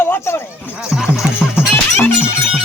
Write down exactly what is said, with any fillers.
ஓட்டவனே